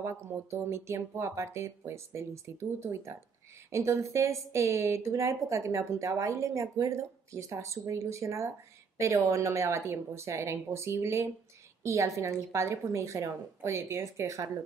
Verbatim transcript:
como todo mi tiempo aparte pues del instituto y tal. Entonces eh, tuve una época que me apunté a baile, me acuerdo, que yo estaba súper ilusionada, pero no me daba tiempo, o sea, era imposible y al final mis padres pues me dijeron, oye, tienes que dejarlo